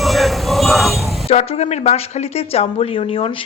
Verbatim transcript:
চট্টগ্রামের বাঁশখালীতে চাম্বল ইউনিয়ন